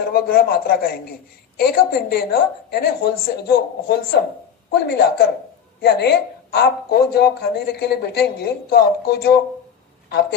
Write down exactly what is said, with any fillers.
सर्वग्रह मात्रा कहेंगे। एक पिंडेन यानी होलसेम, जो होलसम कुल मिलाकर, यानी आपको जब आप खाने के लिए बैठेंगे तो आपको जो आपके